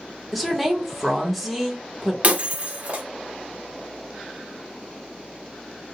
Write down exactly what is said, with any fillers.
Is her name Franzi? Put